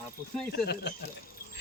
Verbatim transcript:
Tapos na isa.